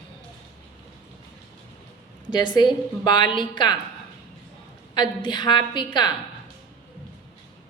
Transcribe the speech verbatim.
जैसे बालिका, अध्यापिका,